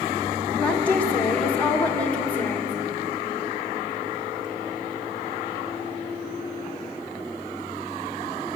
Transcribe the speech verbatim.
Love, dear sir, is all what me concerns.